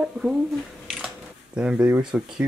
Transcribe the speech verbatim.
Ooh. Damn, baby, you look so cute.